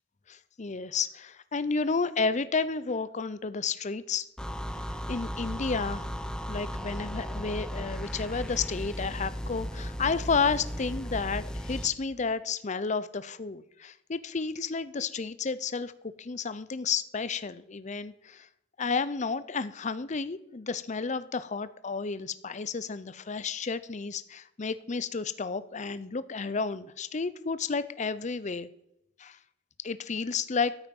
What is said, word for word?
Yes. And you know, every time I walk onto the streets in India, like whenever, where, uh, whichever the state I have go, I first think that hits me that smell of the food. It feels like the streets itself cooking something special. Even I am not uh, hungry. The smell of the hot oil, spices, and the fresh chutneys make me to stop and look around. Street foods like everywhere. It feels like